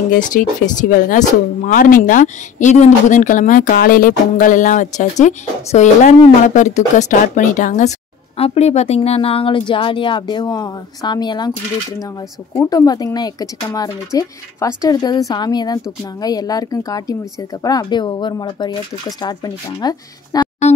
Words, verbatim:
இங்கே street ஃபெஸ்டிவலுங்க. So morning தான், இது வந்து புதன்கிழமை காலையிலே பொங்கல் எல்லாம் வச்சாச்சு. ஸோ எல்லாருமே முளைப்பாரி தூக்க ஸ்டார்ட் பண்ணிட்டாங்க. அப்படியே பார்த்திங்கன்னா நாங்களும் ஜாலியாக அப்படியே சாமியெல்லாம் கும்பிட்டு இருந்தாங்க. ஸோ கூட்டம் பார்த்திங்கன்னா எக்கச்சக்கமாக இருந்துச்சு. ஃபஸ்ட் எடுத்தது சாமியை தான் தூக்குனாங்க. எல்லாருக்கும் காட்டி முடிச்சதுக்கப்புறம் அப்படியே ஒவ்வொரு முளைப்பாரியாக தூக்க ஸ்டார்ட் பண்ணிட்டாங்க.